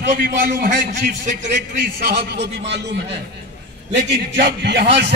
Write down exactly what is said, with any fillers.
को भी मालूम है, चीफ सेक्रेटरी साहब को भी मालूम है, लेकिन जब यहां से